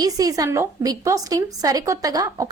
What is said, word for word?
ఈ సీజన్ లో big boss team సరికొత్తగా ఒక